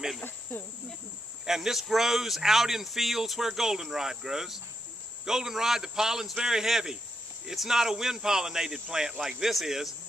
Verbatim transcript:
isn't it? And this grows out in fields where goldenrod grows. Goldenrod, the pollen's very heavy. It's not a wind-pollinated plant like this is.